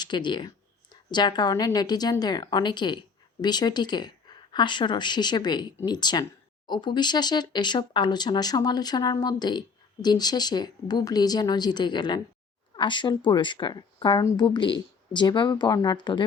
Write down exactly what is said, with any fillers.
মানুষকে দিয়ে, যার কারণে নেটিজেনদের অনেকেই বিষয়টিকে হাস্যরস হিসেবে নিচ্ছেন। অপু বিশ্বাসের এসব আলোচনা সমালোচনার মধ্যেই দিন শেষে বুবলি যেন জিতে গেলেন আসল পুরস্কার, কারণ বুবলি যেভাবে বর্ণাঢ্যদের